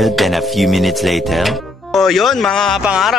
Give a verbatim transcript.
Then a few minutes later. So yun mga pangarap.